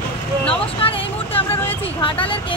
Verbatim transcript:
নমস্কার, এই মুহূর্তে আমরা রয়েছি ঘাটালের